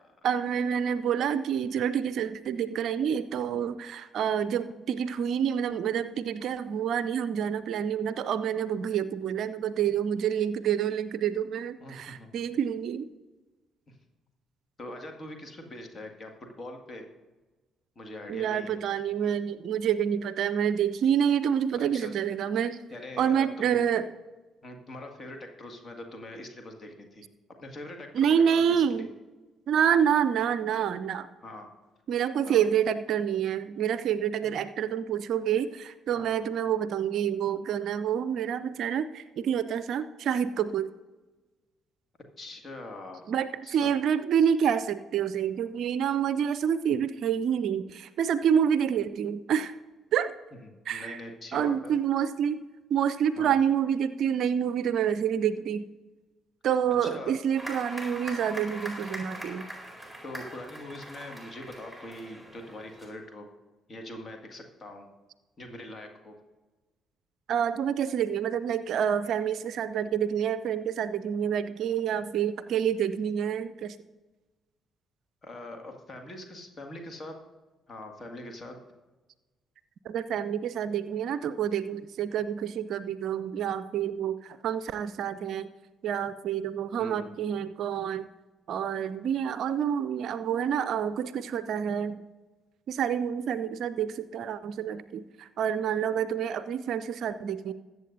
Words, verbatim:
अब मैं मैंने बोला कि चलो ठीक है चलते देख कर आएंगे। तो अ, जब टिकट हुई नहीं, मतलब मतलब टिकट क्या हुआ नहीं, हम जाना प्लान नहीं बना, तो अब मैंने अब भैया को बोला है, मेरे को दे दो, मुझे लिंक दे दो, लिंक दे दो, मैं देख लूंगी। तो अच्छा, मूवी किस पे बेस्ड है, क्या फुटबॉल पे? मुझे आइडिया यार नहीं है। पता नहीं, मैं मुझे भी नहीं पता है, मैंने देखी ही नहीं है, तो मुझे पता अच्छा, कैसे चलेगा मैं। यानी और मैं अ, तुम अ, हम्म, तुम्हारा फेवरेट एक्टर उसमें, तो तुम्हें इसलिए बस देखनी थी। अपने फेवरेट एक्टर को नहीं बताओ नहीं, बेसिकली। ना ना ना ना ना, हाँ। मेरा कोई हाँ। फेवरेट एक्टर नहीं है। मेरा फेवरेट अगर एक्टर तुम पूछोगे तो हाँ। मैं तुम्हें वो बताऊंगी, वो कौन है, वो मेरा बेचारा इकलौता सा शाहिद कपूर। अच्छा। बट ऐसा। फेवरेट भी नहीं कह सकते उसे, क्योंकि ना मुझे ऐसा कोई फेवरेट है ही नहीं। मैं सबकी मूवी देख लेती हूँ। हम्म, नहीं नहीं, अच्छी और बात है। फिर मोस्टली मोस्टली हाँ। पुरानी मूवी देखती हूँ, नई मूवी तो मैं वैसे नहीं देखती। तो अच्छा, इसलिए पुरानी मूवी ज्यादा मुझे पसंद आती है। तो पुरानी मूवीज में मुझे बताओ कोई जो तुम्हारी फेवरेट हो, या जो मैं देख सकता हूँ, जो मेरे लायक हो। अ, तुम्हें कैसे देखनी है, मतलब लाइक फैमिली के साथ बैठ के देखनी है, फ्रेंड के साथ देखनी है बैठ के, या फिर अकेली देखनी है, कैसे? फैमिलीज के फैमिली के साथ। हाँ, फैमिली के साथ। अगर फैमिली के साथ देखनी है ना, तो वो देखो, जैसे कभी खुशी कभी गम, या फिर वो हम साथ साथ हैं, या फिर वो हम हम्म। आपके हैं कौन, और भी है, और भी मूवी है, वो है ना अ, कुछ कुछ होता है। ये सारी मूवी फैमिली के साथ देख सकते हो आराम से बैठ के। और मान लो अगर तुम्हें अपनी फ्रेंड्स के साथ देखनी है,